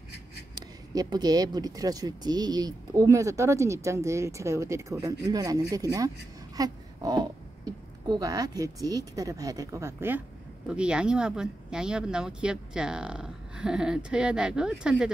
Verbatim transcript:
예쁘게 물이 들어줄지, 이 오면서 떨어진 입장들 제가 여기다 이렇게 올려놨는데 그냥 한, 어, 입고가 될지 기다려 봐야 될 것 같고요. 여기 양이화분, 양이화분 너무 귀엽죠? 초연하고 천재적